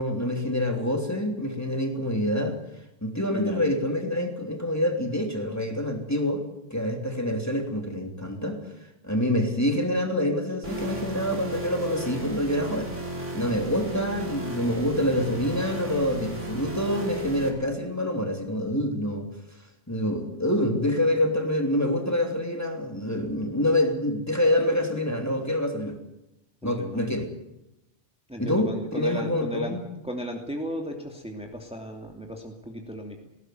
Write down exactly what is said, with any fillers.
no, no me genera goce, me genera incomodidad. Antiguamente el reggaetón me generaba inco- incomodidad y de hecho el reggaetón antiguo, que a estas generaciones como que les encanta, a mí me sigue generando la misma sensación que me generaba cuando yo lo conocí, cuando yo era joven. No me gusta, no me gusta la gasolina, no lo disfruto, me genera casi el mal humor, así como, "Ugh, no, digo, "Ugh, deja de cantarme, no me gusta la gasolina, eh, no me, deja de darme gasolina, no quiero gasolina, no, no quiero. ¿Y Entiendo, tú? con, con ¿Tienes el, an- con, el, algún...? an- con el antiguo, de hecho, sí, me pasa, me pasa un poquito lo mismo.